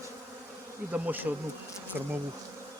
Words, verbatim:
І дамо ще одну кормову.